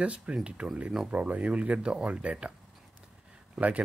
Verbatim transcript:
just print it only, no problem. You will get the all data like